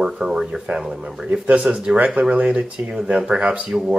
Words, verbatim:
worker or your family member. If this is directly related to you, then perhaps you